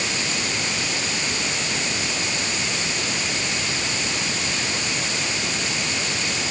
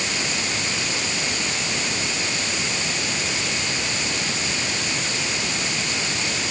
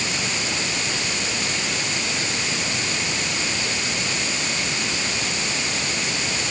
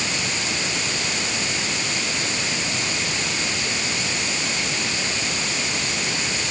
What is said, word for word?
(no speech)